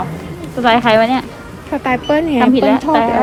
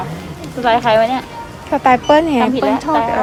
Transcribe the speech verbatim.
สไตล์ใครวะเนี่ยสไตล์เปิ้ลไงเปิ้ลชอบ